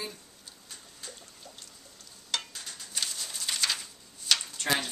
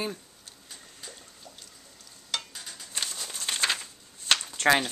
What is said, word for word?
Trying to